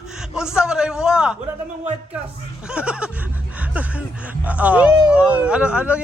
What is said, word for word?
Unsa man ay mo? Wala namang white cast. Oh, ano ano